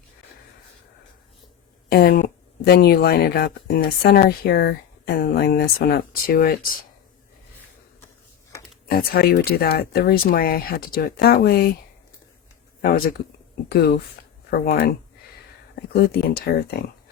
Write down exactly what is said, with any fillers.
And then you line it up in the center here, and then line this one up to it. That's how you would do that. The reason why I had to do it that way, that was a goof, for one. I glued the entire thing.